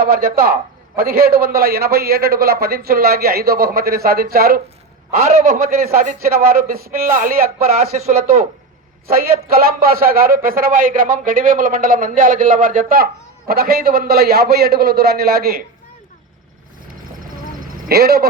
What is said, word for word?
వారి జత పదిహేడు వందల ఎనభై ఏడు అడుగుల పదించులు లాగి ఐదో బహుమతిని సాధించారు. ఆరో బహుమతిని సాధించిన వారు బిస్మిల్లా అలీ అక్బర్ ఆశీస్సులతో సయ్యద్ కలాం బాషా గారు, పెసరవాయి గ్రామం, గడివేముల మండలం, నంద్యాల జిల్లా వారి జత పదహైదు వందల యాభై అడుగుల దూరాన్ని లాగి ఏడో